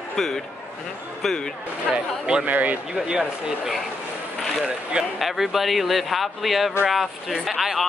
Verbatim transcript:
Food. Mm-hmm. Food. Okay, we're married. You got, you gotta say it though. You gotta, you gotta. Everybody live happily ever after. I, I